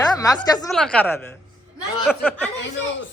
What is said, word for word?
Ha, maskasi bilan qaradi.